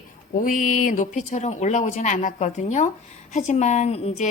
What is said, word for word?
오이 높이처럼 올라오지는 않았거든요. 하지만 이제